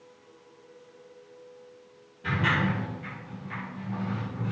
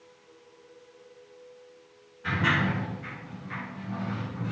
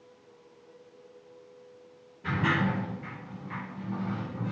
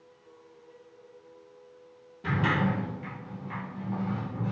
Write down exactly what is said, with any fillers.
(no speech)